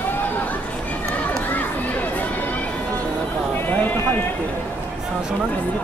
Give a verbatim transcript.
大学入って山椒なんか見ると